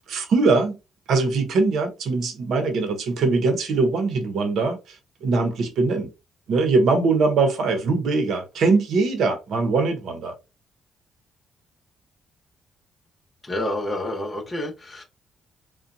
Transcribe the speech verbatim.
Früher also, wir können ja, zumindest in meiner Generation, können wir ganz viele One-Hit-Wonder namentlich benennen. Ne, hier Mambo Number Five, Lou Bega, kennt jeder, war 'n One-Hit-Wonder. Ja, ja, ja, okay.